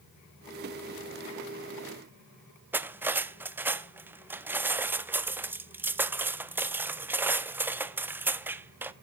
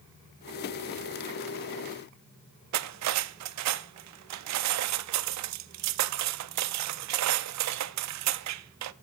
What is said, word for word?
(no speech)